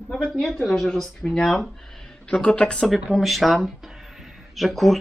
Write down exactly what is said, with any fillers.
Nawet nie tyle, że rozkminiałam, tylko tak sobie pomyślałam, że kurczę,